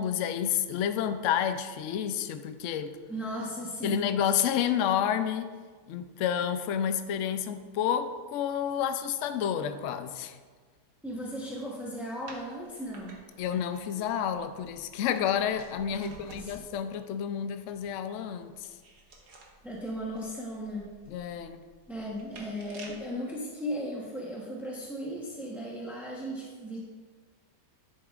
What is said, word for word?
e aí levantar é difícil, porque Nossa, sim. aquele negócio é enorme. Então foi uma experiência um pouco assustadora, quase. E você chegou a fazer a aula antes, não? Eu não fiz a aula, por isso que agora a minha recomendação para todo mundo é fazer a aula antes. Pra ter uma noção, né? É. É, é, eu nunca esquiei, eu fui, eu fui pra Suíça e daí lá a gente